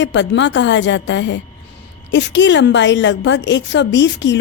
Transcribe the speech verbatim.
पद्मा कहा जाता है। इसकी लंबाई लगभग एक सौ बीस किलो